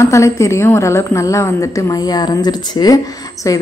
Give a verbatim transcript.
பார்த்தாலே தெரியும் ஓரளவுக்கு நல்லா வந்துட்டு மைய அரைஞ்சிருச்சு. ஸோ